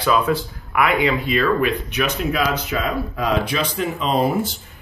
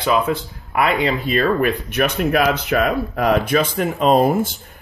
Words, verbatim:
office. I am here with Justin Godchild. Uh, Justin owns